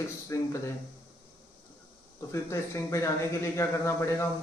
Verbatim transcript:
String पे थे। तो फिफ्थ स्ट्रिंग पे जाने के लिए क्या करना पड़ेगा?